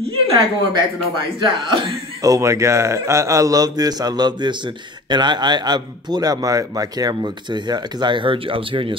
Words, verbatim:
You're not going back to nobody's job. Oh my God. I, I love this. I love this. And and I, I, I pulled out my, my camera to because I heard you, I was hearing your